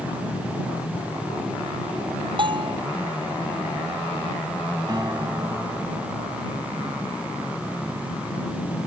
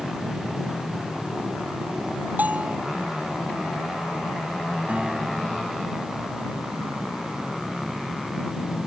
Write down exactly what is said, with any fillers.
(no speech)